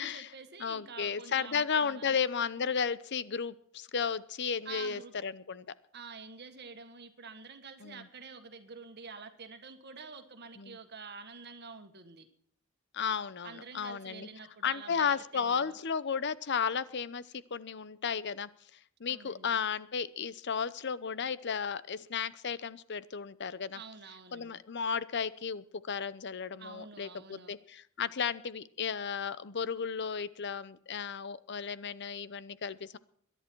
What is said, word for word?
అని చెప్పేసి ఇంకా ఓకే. కొంచెం సరదాగా ఫన్‌గా ఉంటదేమో అందరూ కలిసి గ్రూప్స్‌గా వచ్చి ఆ! Enjoy group చేస్తారనుకుంటా. ఆ! ఎంజాయ్ చేయడము. ఇప్పుడు అందరం కలిసి హ్మ్. అక్కడే ఒక దగ్గరుండి అలా తినటం కూడా ఒక మనకి హ్మ్. ఒక ఆనందంగా ఉంటుంది. అవునవును. అందరం కలిసి అవునండి. వెళ్ళినప్పుడు అలా అంటే ఆ బయట తినడము. స్టాల్స్‌లో గూడా చాలా ఫేమస్‌యి కొన్ని ఉంటాయి గదా! మీకు అవునండి. ఆహ్, అంటే ఈ స్టాల్స్‌లో గూడా ఇట్లా స్నాక్స్ ఐటెమ్స్ పెడుతూ ఉంటారు గదా! కొంతమ అవునవునండి. మామిడికాయకి ఉప్పు, కారం జల్లడము, అవును. అవును. లేకపోతే అట్లాంటివి ఆహ్, బొరుగుల్లో ఇట్లా ఆహ్, లెమన్ ఇవన్నీ కలిపి